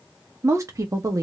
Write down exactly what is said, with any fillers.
Most people believe